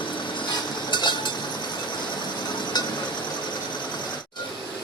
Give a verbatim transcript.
(no speech)